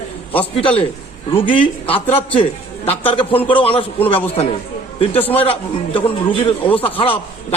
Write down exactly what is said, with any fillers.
হসপিটালে রুগী কাতরাচ্ছে, ডাক্তারকে ফোন করেও আনার কোনো ব্যবস্থা নেই। তিনটের সময় যখন রুগীর অবস্থা খারাপ